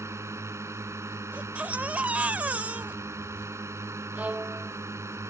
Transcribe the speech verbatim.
(no speech)